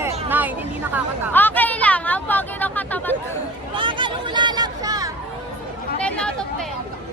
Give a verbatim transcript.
Nay, hindi nakakatakot. Okay lang, ang pogi ng katawan. Baka lula lang siya. ten out of ten.